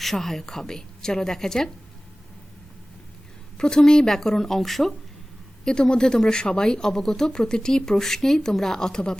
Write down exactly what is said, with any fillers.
সহায়ক হবে। চলো দেখা যাক। প্রথমেই ব্যাকরণ অংশ। ইতিমধ্যে তোমরা সবাই অবগত, প্রতিটি প্রশ্নেই তোমরা অথবা